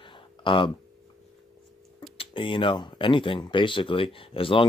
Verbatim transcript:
Um, you know, anything, basically, as long